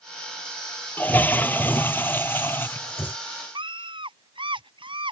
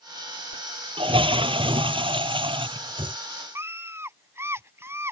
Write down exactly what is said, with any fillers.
(no speech)